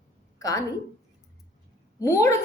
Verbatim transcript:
కానీ మూడు